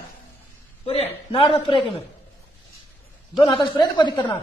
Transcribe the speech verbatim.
नाड़ में स्प्रे के में दोनों हाथ स्प्रे तो कोई दिक्कत ना।